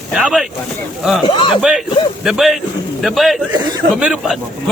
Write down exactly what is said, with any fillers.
యాభై డెబ్బై డెబ్బై డెబ్బై తొమ్మిది రూపాయలు